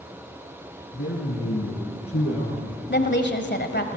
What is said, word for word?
The Malaysians said that properly.